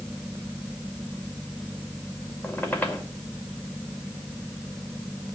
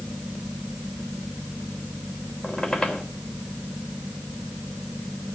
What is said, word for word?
(no speech)